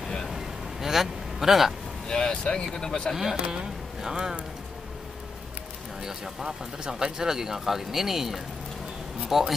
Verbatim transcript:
Ya, ya kan? Benar nggak? Ya, saya ngikutin Mbak saja. Mm-hmm. Jangan. Jangan dikasih apa-apa, ntar disangkain saya lagi ngakalin ininya, empoknya.